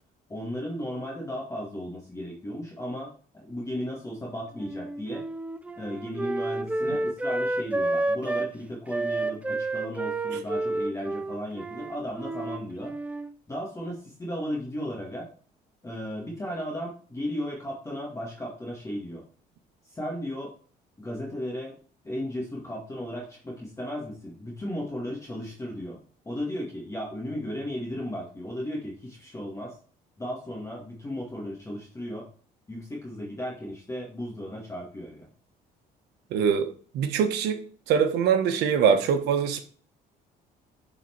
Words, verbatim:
Onların normalde daha fazla olması gerekiyormuş ama bu gemi nasıl olsa batmayacak diye e, geminin mühendisine ısrarla şey diyorlar. Buralara plika koymayalım, açık alan olsun, daha çok eğlence falan yapılır. Adam da tamam diyor. Daha sonra sisli bir havada gidiyorlar aga. E, bir tane adam geliyor ve kaptana, baş kaptana şey diyor. Sen diyor gazetelere en cesur kaptan olarak çıkmak istemez misin? Bütün motorları çalıştır diyor. O da diyor ki ya önümü göremeyebilirim bak diyor. O da diyor ki hiçbir şey olmaz. Daha sonra bütün motorları çalıştırıyor. Yüksek hızla giderken işte buzdağına çarpıyor ya. Ee, Birçok kişi tarafından da şeyi var. Çok fazla